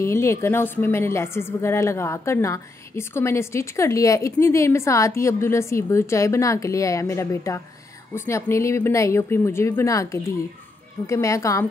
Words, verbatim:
लेकर ना उसमें मैंने लेसेस वगैरह लगा कर ना इसको मैंने स्टिच कर लिया है। इतनी देर में साथ ही अब्दुल हसीब चाय बना के ले आया मेरा बेटा, उसने अपने लिए भी बनाई और फिर मुझे भी बना के दी, क्योंकि मैं काम